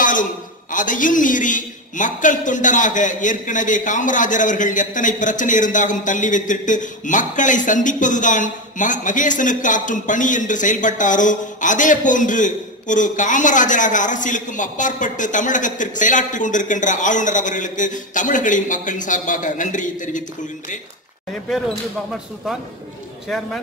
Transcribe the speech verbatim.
அதையும் மீறி மக்கள் தொண்டனாக ஏற்கனவே காமராஜர் அவர்கள் எத்தனை பிரச்சனை இருந்தாலும் தள்ளி வைத்துட்டு மக்களை சந்திப்பதுதான் மகேசனுக்கு ஆற்றும் பணி என்று செயல்பட்டாரோ, அதே போன்று ஒரு காமராஜராக அரசியலுக்கும் அப்பாற்பட்டு தமிழகத்திற்கு செயலாற்றிக் கொண்டிருக்கின்ற ஆளுநர் அவர்களுக்கு தமிழர்களின் மக்களின் சார்பாக நன்றியை தெரிவித்துக் கொள்கின்றேன். என் பேர் வந்து முகமது சுல்தான், சேர்மன்